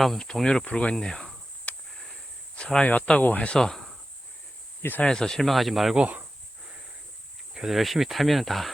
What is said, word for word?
동료를 부르고 있네요. 사람이 왔다고 해서 이 산에서 실망하지 말고 그래도 열심히 타면 다